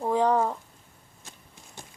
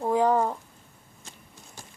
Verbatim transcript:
뭐야?